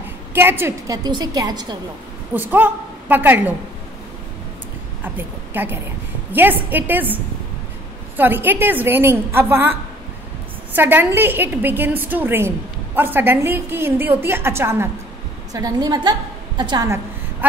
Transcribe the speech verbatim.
Catch it, कहते हैं उसे कैच कर लो, उसको पकड़ लो। अब देखो क्या कह रहे हैं, yes it is sorry it is raining. अब वहां suddenly it begins to rain, और सडनली की हिंदी होती है अचानक। सडनली मतलब अचानक।